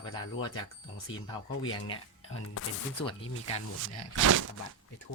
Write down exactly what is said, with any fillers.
เวลารั่วจากตรงซีนเผาเข้าเวียงเนี่ยมันเป็นชิ้นส่วนที่มีการหมุนนะฮะก็สะบัดไปทั่ว